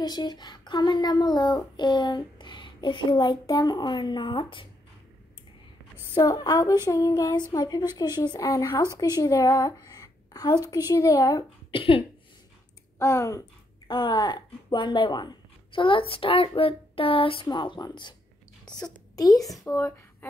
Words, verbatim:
issues. Comment down below if, if you like them or not. So I'll be showing you guys my paper squishies and how squishy they are. How squishy they are. um, uh, one by one. So let's start with the small ones. So these four are